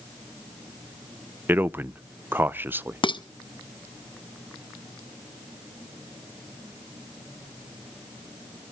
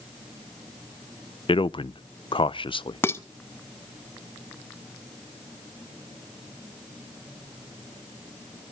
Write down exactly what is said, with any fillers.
It opened cautiously.